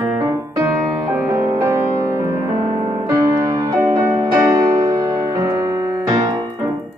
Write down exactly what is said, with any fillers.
(no speech)